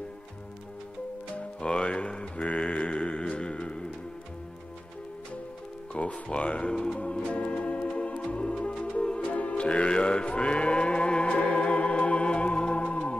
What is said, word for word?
Gå frem til jeg finder